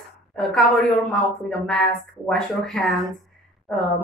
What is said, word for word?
uh, cover your mouth with a mask, wash your hands, um,